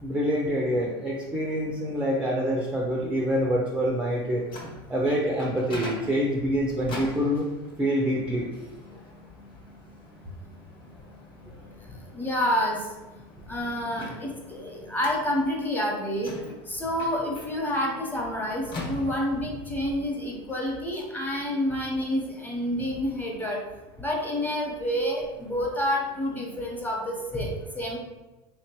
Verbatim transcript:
Brilliant idea. Experiencing like another struggle, even virtual, might uh, awake empathy. Change begins when people feel deeply. Yes, uh, it's. I completely agree. So, if you had to summarize, one big change is equality, and mine is ending hatred. But in a way, both are two different of the sa- same